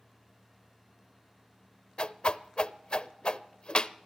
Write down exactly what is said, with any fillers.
(no speech)